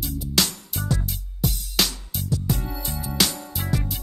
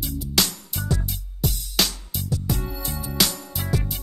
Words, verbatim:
(no speech)